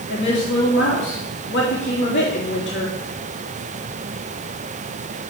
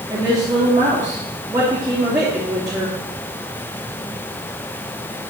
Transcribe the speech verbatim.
And this little mouse, what became of it in winter?